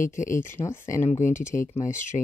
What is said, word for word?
Take a cloth and I'm going to take my strainer